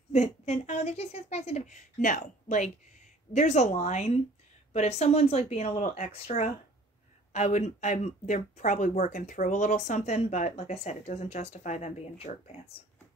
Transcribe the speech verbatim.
then, then, oh, they're just so expensive. No, like, there's a line, but if someone's, like, being a little extra, I would, I'm, they're probably working through a little something, but like I said, it doesn't justify them being jerk pants.